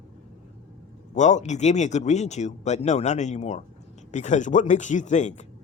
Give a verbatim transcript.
Well, you gave me a good reason to, but no, not anymore. Because what makes you think